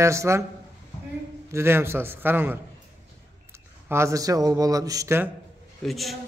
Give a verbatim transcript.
Yaxshilar? Juda ham soz. Qaranglar. Hozircha ol bolalar uchta. uch